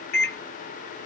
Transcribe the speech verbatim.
(no speech)